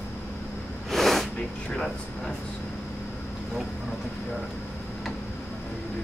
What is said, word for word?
Make sure that's nice. Nope, I don't think you got it.